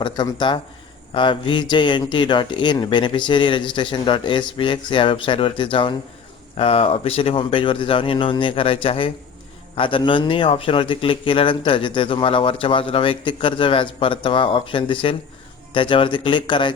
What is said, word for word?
प्रथमतः V J N T dot in beneficiary registration dot S P x या वेबसाईटवरती जाऊन officially होमपेजवरती जाऊन ही नोंदणी करायची आहे. आता नोंदणी ऑप्शनवरती क्लिक केल्यानंतर जिथे तुम्हाला वरच्या बाजूला वैयक्तिक कर्ज व्याज परतावा ऑप्शन दिसेल त्याच्यावरती क्लिक करायचं.